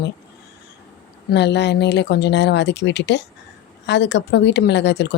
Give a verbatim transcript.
நல்லா எண்ணெயில் கொஞ்சம் நேரம் வதக்கி விட்டுட்டு அதுக்கப்புறம் வீட்டு மிளகாய் தூள் கொஞ்சம்